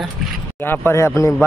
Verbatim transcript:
यहाँ पर है अपनी